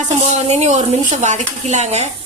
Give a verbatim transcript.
ஒரு நிமிஷம் வதக்கிக்கலாங்க.